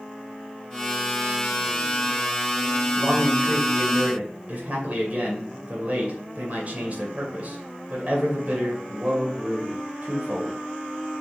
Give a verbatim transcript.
Long intrigued he endured it. If happily again, though late, they might change their purpose, but ever the bitter woe grew twofold.